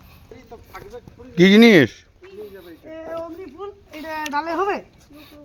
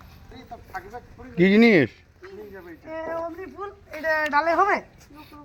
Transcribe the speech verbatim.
কি জিনিস?